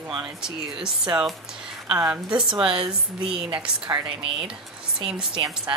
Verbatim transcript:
wanted to use. So um, this was the next card I made. Same stamp set.